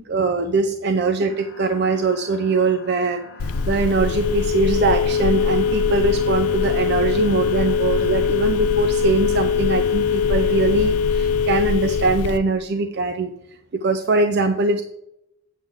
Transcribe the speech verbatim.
Uh, this energetic karma is also real, where the energy precedes the action and people respond to the energy more than words. That even before saying something, I think people really can understand the energy we carry. Because, for example, if